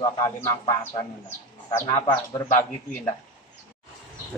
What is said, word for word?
dua kali manfaatan indah. Karena apa? Berbagi itu indah.